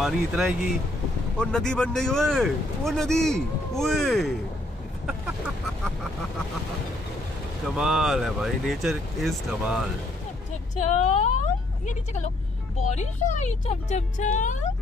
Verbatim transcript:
पानी इतना है कि वो नदी बन गई। ओए वो नदी, ओए कमाल है भाई, नेचर इज कमाल। ये नीचे कर लो, बारिश आई, चम चम चम।